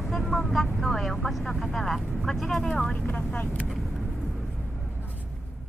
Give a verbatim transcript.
専門学校へお越しの方はこちらでお降りください。